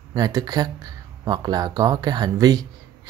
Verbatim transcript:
ngay tức khắc, hoặc là có cái hành vi